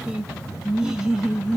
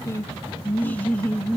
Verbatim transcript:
Okay.